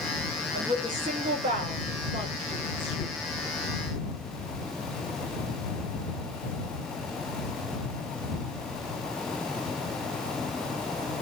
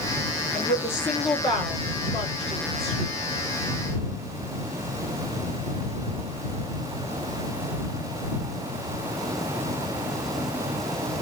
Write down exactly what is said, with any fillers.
and with a single bound plunged into the street.